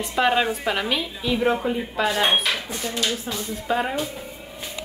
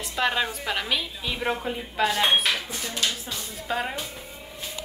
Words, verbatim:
Espárragos para mí y brócoli para Oscar, porque a mí me gustan los espárragos.